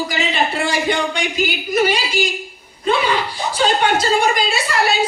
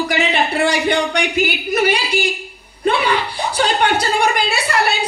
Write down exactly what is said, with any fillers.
କଣେ ଡାକ୍ତର ୱାଇଫ ପାଇଁ ଫିଟ୍ ନୁହେଁ କି? नो मा शहे पांच नंबर बेडे सालाइन